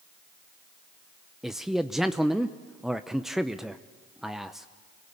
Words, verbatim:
"Is he a gentleman or a contributor?" I asked.